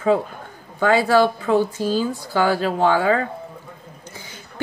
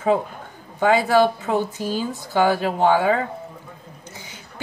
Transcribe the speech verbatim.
Pro, Vital Proteins, collagen water.